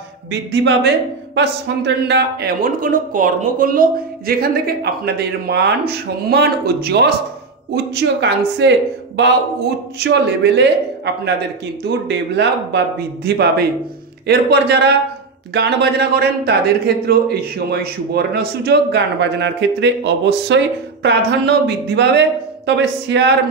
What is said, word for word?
বৃদ্ধি পাবে বা সন্তানরা এমন কোনো কর্ম করলো যেখান থেকে আপনাদের মান সম্মান ও যশ উচ্চাকাঙ্ক্ষে বা উচ্চ লেভেলে আপনাদের কিন্তু ডেভেলপ বা বৃদ্ধি পাবে। এরপর যারা গান বাজনা করেন তাদের ক্ষেত্রেও এই সময় সুবর্ণ সুযোগ, গান বাজনার ক্ষেত্রে অবশ্যই প্রাধান্য বৃদ্ধি পাবে। তবে শেয়ার